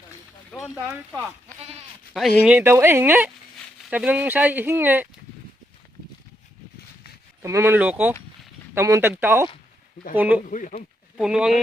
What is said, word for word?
Doon, dami pa. Ay, hingi daw eh, hingi. Sabi ng siya, hingi. Tama naman loko. Tamang tagtao. Puno, puno ang